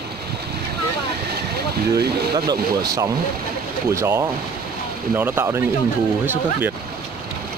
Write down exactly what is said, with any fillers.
Dưới tác động của sóng, của gió thì nó đã tạo ra những hình thù hết sức khác biệt.